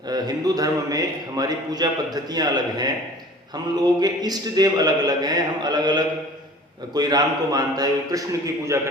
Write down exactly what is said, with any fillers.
हिंदू धर्म में हमारी पूजा पद्धतियाँ अलग हैं, हम लोगों के इष्ट देव अलग अलग हैं। हम अलग अलग, कोई राम को मानता है, कोई कृष्ण की पूजा करता है।